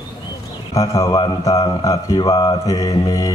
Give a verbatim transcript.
ภะคะวันตังอภิวาเทมิ